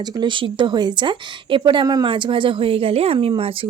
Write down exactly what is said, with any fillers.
মাছগুলো সিদ্ধ হয়ে যায়। এরপরে আমার মাছ ভাজা হয়ে গেলে আমি মাছ